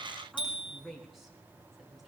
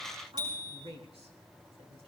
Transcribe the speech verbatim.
Outrageous, said Mister